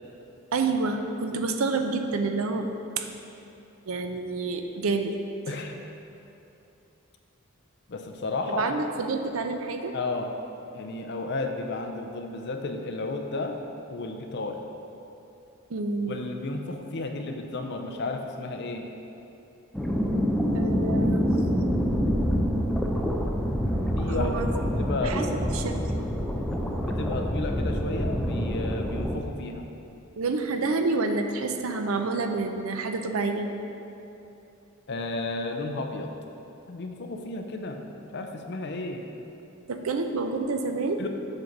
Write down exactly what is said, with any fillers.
أيوه، كنت باستغرب جدًا اللي هو يعني جامد. بس طَب بصراحة عندك فضول تتعلّم حاجة؟ آه، يعني أوقات بيبقى عندي فضول بالذات ال العود ده والجيتار. إمم. واللي بينفخوا فيها دي اللي بتزمّر مش عارف اسمها إيه. آآ في هو واحدة كده بتبقى حسب الشكل. بتبقى طويلة كده شوية وبي بينفخوا فيها. لونها دهبي والّا تحسّها معمولة من حاجة طبيعية؟ آآ لونها أبيض، بينفخوا فيها كده، مش عارف اسمها إيه. طَب كانت موجودة زمان؟